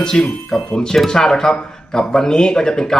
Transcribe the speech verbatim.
ชิมกับผมเชียงชาตินะครับกับวันนี้ก็จะเป็นการ